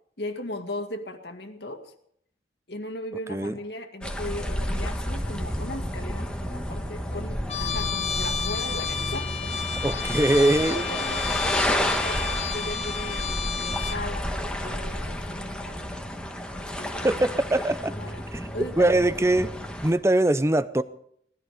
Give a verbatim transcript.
y hay como dos departamentos y en uno vive Ok. una familia, en otro vive otra familia, subes como unas escaleras como no sé, por, ajá, como por afuera de la casa Ok. y ellos viven como en la sala y luego en la cocina y así. Entonces, Güey, de que neta viven haciendo una torre.